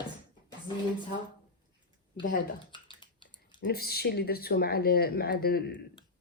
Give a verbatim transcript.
زينتها بهذا نفس الشيء اللي درتو مع ال مع